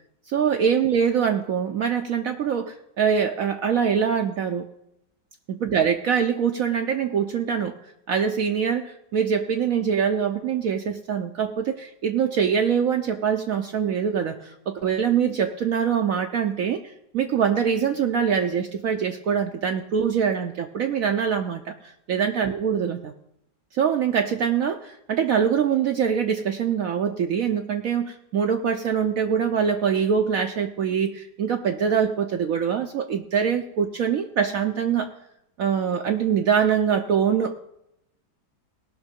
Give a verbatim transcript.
So, ఏం లేదు అనుకో, మరి అట్లాంటప్పుడు ఆహ్, ఆహ్, అలా ఎలా అంటారు? ఇప్పుడు డైరెక్ట్‌గా ఎళ్లి కూర్చోండి అంటే నేను కూర్చుంటాను. యాస్ ఎ సీనియర్ మీరు చెప్పింది నేను చేయాలి కాబట్టి నేను చేసేస్తాను. కాకపోతే ఇది నువ్వు చెయ్యలేవు అని చెప్పాల్సిన అవసరం లేదు గదా! ఒకవేళ మీరు చెప్తున్నారు ఆ మాట అంటే మీకు వంద రీజన్స్ ఉండాలి అది జస్టిఫై చేసుకోవడానికి, దాన్ని ప్రూవ్ చేయడానికి. అప్పుడే మీరు అనాలి ఆ మాట. లేదంటే అనకూడదు గదా! సో, నేను ఖచ్చితంగా అంటే నలుగురు ముందు జరిగే డిస్కషన్ కావద్దిది. ఎందుకంటే మూడో పర్సన్ ఉంటే గూడా వాళ్ళకి ఈగో క్లాష్ అయిపోయి ఇంకా పెద్దదయిపోతది గొడవ. సో, ఇద్దరే కూర్చొని ప్రశాంతంగా ఆహ్, అంటే నిదానంగా టోన్